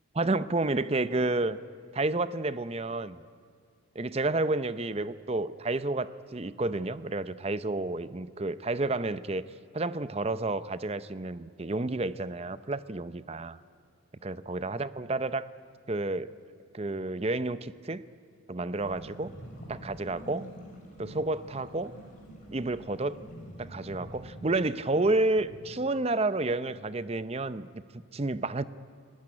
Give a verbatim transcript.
화장품 이렇게 그 다이소 같은 데 보면 여기 제가 살고 있는 여기 외국도 다이소 같이 있거든요. 그래가지고 다이소 인- 그 다이소에 가면 이렇게 화장품 덜어서 가져갈 수 있는 이렇게 용기가 있잖아요. 플라스틱 용기가. 그래서 거기다 화장품 따라락 그, 그 여행용 키트 만들어가지고 딱 가져가고 또 속옷하고 입을 겉옷 딱 가져가고 물론 이제 겨울 추운 나라로 여행을 가게 되면 이제 짐이 많아